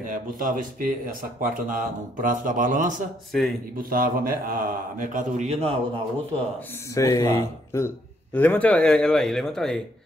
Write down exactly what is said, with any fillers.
É, botava esse, essa quarta na, no prato da balança. Sei. E botava a, a mercadoria na, na outra. Sei. Levanta ela aí, levanta aí.